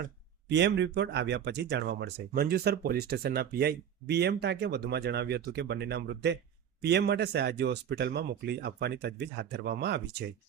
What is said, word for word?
PM report આવ્યા પછી જાણવા મળશે। મંજુસર પોલીસ સ્ટેશનના પીઆઈ બીએમ ટાકે વધુમાં જણાવ્યું હતું કે બંનેના મૃતદેહ પીએમ માટે સયાજી હોસ્પિટલમાં મોકલી આપવાની તજવીજ હાથ ધરવામાં આવી છે।